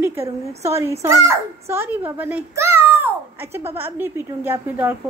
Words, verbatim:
नहीं करूँगी, sorry sorry sorry बाबा, नहीं। अच्छा बाबा अब नहीं पीटूंगी आपकी डॉल को।